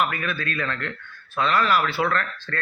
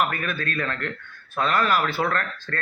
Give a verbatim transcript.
அப்படிங்கிறது தெரியல எனக்கு. ஸோ அதனால் நான் அப்படி சொல்கிறேன். சரியா?